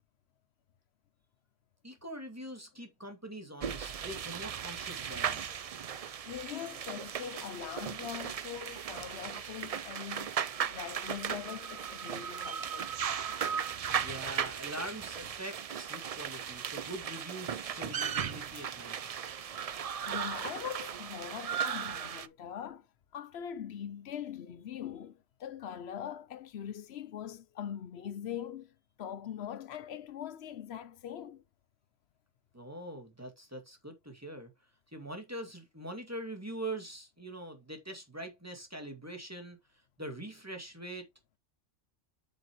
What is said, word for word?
Eco reviews keep companies honest, they promote conscious brands. Reviews testing alarm clocks show sound options and customer service is extremely helpful. Yeah, alarms affect sleep quality, so good reviews save visibility at night. Yeah, I once bought a monitor. After a detailed review, the color accuracy was amazing, top notch, and it was the exact same. Oh, that's that's good to hear. So your monitors monitor reviewers, you know, they test brightness, calibration, the refresh rate.